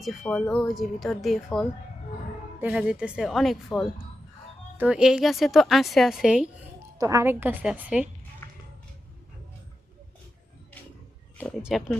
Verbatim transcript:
যে ফল, ও যে ভিতর দিয়ে ফল দেখা যাইতেছে, অনেক ফল। তো এই গাছে তো আছে আছেই, তো আরেক গাছে আছে। তো এই যে আপনার